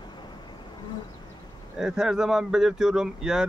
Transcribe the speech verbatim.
Evet, her zaman belirtiyorum, yer